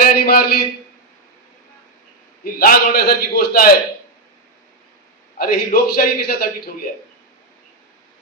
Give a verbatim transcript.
मारली, ही लाज वाटण्यासारखी गोष्ट आहे. अरे ही लोकशाही कशासाठी ठेवली आहे?